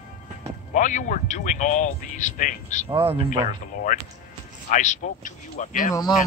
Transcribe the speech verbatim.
While you were doing all these things, ah, declares the Lord, I spoke to you again no, no, and